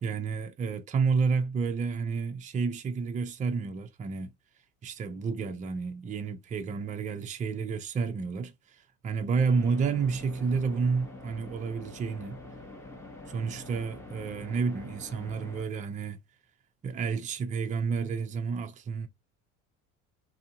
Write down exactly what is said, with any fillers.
Yani e, tam olarak böyle hani şey bir şekilde göstermiyorlar. Hani işte bu geldi, hani yeni bir peygamber geldi şeyle göstermiyorlar. Hani baya modern bir şekilde de bunun hani olabileceğini, sonuçta e, ne bileyim, insanların böyle hani bir elçi peygamber dediği zaman aklın